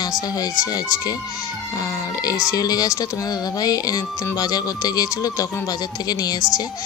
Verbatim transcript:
আসা হয়েছে আজকে। আর এই শিউলি গাছটা তোমাদের দাদাভাই বাজার করতে গিয়েছিল, তখন বাজার থেকে নিয়ে এসছে।